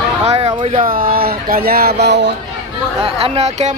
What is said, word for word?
Ai, bây giờ cả nhà vào à, ăn kem